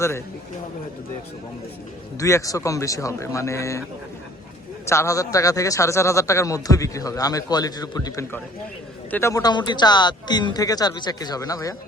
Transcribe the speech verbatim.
দুই একশো কম বেশি হবে, মানে চার হাজার টাকা থেকে সাড়ে চার হাজার টাকার মধ্যেই বিক্রি হবে। আমের কোয়ালিটির উপর ডিপেন্ড করে। তো এটা মোটামুটি চা তিন থেকে চার পিস এক কেজি হবে না ভাইয়া?